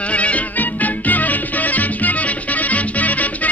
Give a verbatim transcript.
(no speech)